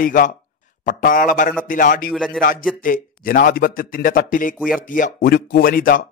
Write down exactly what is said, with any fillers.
പട്ടാള ഭരണത്തിൽ ആടിയുലഞ്ഞ രാജ്യത്തെ ജനാധിപത്യത്തിന്റെ തട്ടിലേക്ക് ഉയർത്തിയ ഉരുക്കു വനിത.